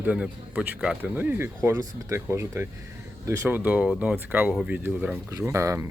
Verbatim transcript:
де не почекати. Ну і ходжу собі, та й ходжу, та й дійшов до одного цікавого відділу, зразу кажу.